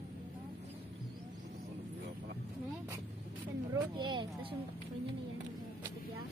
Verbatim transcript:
Hmm? Kan bro, ya, terus punya nih yang